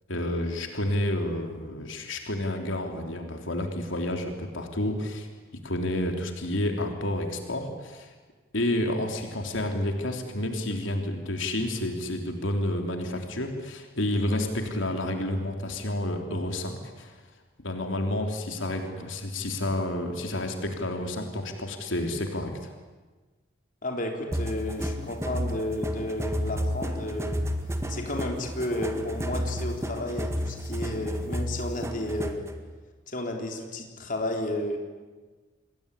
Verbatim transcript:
Heu, je connais, heu, je je connais un gars, on va dire, bah, voilà, qui voyage un peu partout. Il connaît tout ce qui est import-export et en ce qui concerne les casques, même s'ils viennent de de Chine, c'est c'est de bonne, heu, manufacture et ils respectent la la réglementation, heu, Euro cinq. Bah, normalement, si ça ré si si ça, heu, si ça respecte la Euro cinq, donc je pense que c'est c'est correct. Ah ben écoute, euh, je suis content de, de l'apprendre. euh, C'est comme un petit peu euh, pour moi, tu sais, au travail, avec tout ce qui est, euh, même si on a des, euh, tu sais, on a des outils de travail euh,